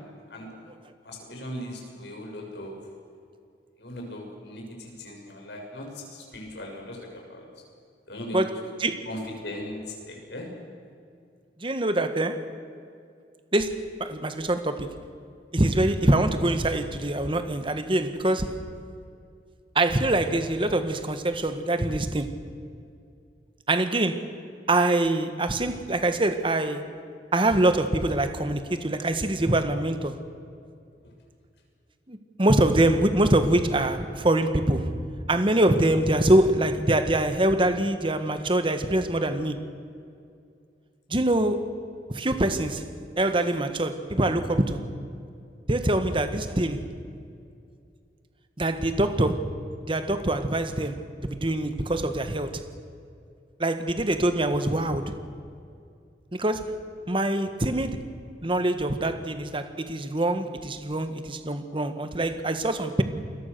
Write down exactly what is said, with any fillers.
And masturbation leads to a whole lot of a whole lot of negative things in your life, not spiritually, but just like about you're not being able to But do, feel confident. Eh? eh? do you know that eh, this my, my special topic, it is very. If I want to go inside it today, I will not end. And again, because I feel like there's a lot of misconception regarding this thing. And again, I have seen, like I said, I I have a lot of people that I communicate to. Like I see these people as my mentor. Most of them, whi- most of which are foreign people, and many of them they are so like they are they are elderly, they are mature, they experience more than me. Do you know few persons, elderly, matured, people I look up to, they tell me that this thing that the doctor, their doctor advised them to be doing it because of their health. Like the day they told me, I was wowed because my timid knowledge of that thing is that it is wrong, it is wrong, it is wrong, wrong. Until like I saw some